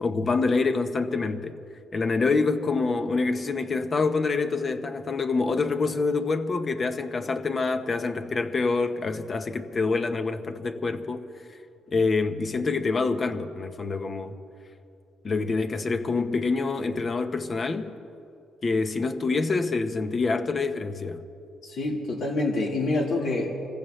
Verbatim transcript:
ocupando el aire constantemente. El anaeróbico es como un ejercicio en el que no estás ocupando el aire, entonces estás gastando como otros recursos de tu cuerpo que te hacen cansarte más, te hacen respirar peor, a veces te hace que te duelan algunas partes del cuerpo. Eh, y siento que te va educando, en el fondo, como lo que tienes que hacer es como un pequeño entrenador personal que si no estuviese se sentiría harto la diferencia. Sí, totalmente. Y mira tú que